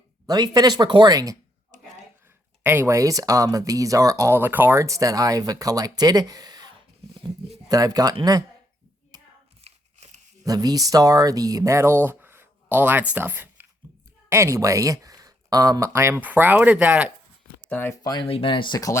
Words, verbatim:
let me finish recording. Okay. Anyways, um, these are all the cards that I've collected, that I've gotten. The V-Star, the medal, all that stuff. Anyway, um, I am proud that, that I finally managed to collect